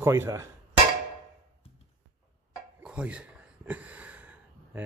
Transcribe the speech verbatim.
quite a quite